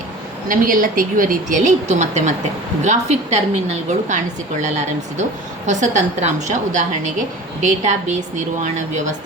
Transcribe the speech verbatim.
ನಮಗೆಲ್ಲ ತೆಗೆಯುವ ರೀತಿಯಲ್ಲಿ ಇತ್ತು. ಮತ್ತೆ ಮತ್ತೆ ಗ್ರಾಫಿಕ್ ಟರ್ಮಿನಲ್ಗಳು ಕಾಣಿಸಿಕೊಳ್ಳಲಾರಂಭಿಸಿದವು. ಹೊಸ ತಂತ್ರಾಂಶ, ಉದಾಹರಣೆಗೆ ಡೇಟಾಬೇಸ್ ನಿರ್ವಹಣಾ ವ್ಯವಸ್ಥೆ